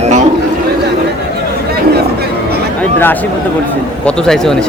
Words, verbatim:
আমি বিরাশি মতো বলছি। কত চাইছে উনি?